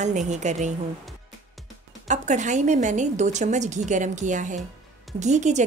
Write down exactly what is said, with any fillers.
नहीं कर रही हूँ। अब कढ़ाई में मैंने दो चम्मच घी गरम किया है। घी की जगह